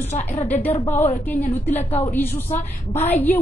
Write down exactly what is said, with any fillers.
irra daddarba keenya nutti lakkaa'u dhiisuusaa baay'ee